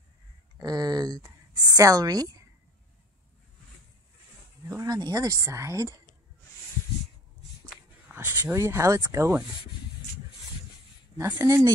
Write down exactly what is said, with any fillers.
uh, celery. And over on the other side, I'll show you how it's going. Nothing in the